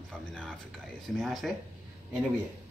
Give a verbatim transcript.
from in Africa. You see me I say? Anyway,